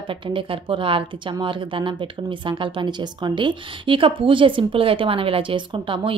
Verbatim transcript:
పెట్టండి, కర్పూర హారతి అమ్మవారికి దండం పెట్టుకుని మీ సంకల్పాన్ని చేసుకోండి. ఇక పూజ సింపుల్గా అయితే మనం ఇలా చేసుకుంటాము.